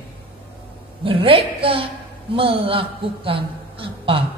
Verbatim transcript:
mereka melakukan apa